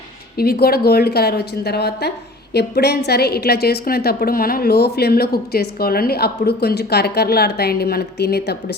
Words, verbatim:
ఇవి కూడా gold colour వచ్చిన తర్వాత ఎప్పుడైనా సరే ఇట్లా చేసుకునేటప్పుడు మనం లో ఫ్లేమ్లో కుక్ చేసుకోవాలండి. అప్పుడు కొంచెం కరకరలాడతాయండి మనకు తినేటప్పుడు.